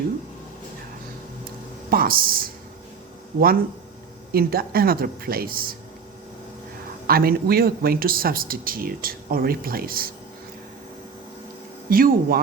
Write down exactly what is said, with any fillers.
pass one in the another place. I mean, we are going to substitute or replace. You want